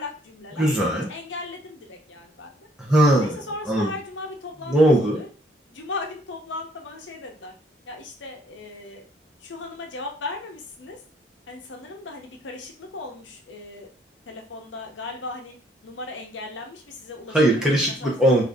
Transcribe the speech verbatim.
Cümleler. Güzel. Engelledim direkt yani ben de. Ha, Neyse sonrasında anladım. her cuma bir toplantı Ne oldu? yapılıyor. Cuma günü toplantıda bana şey dediler. Ya işte eee, şu hanıma cevap vermemişsiniz. Hani sanırım da hani bir karışıklık olmuş eee, telefonda. Galiba hani numara engellenmiş ve size Hayır, ulaşabilmek için karışıklık asansör olmadı.